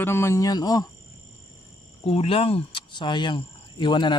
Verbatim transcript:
naman yan, oh. Kulang. Sayang. Iwan na natin.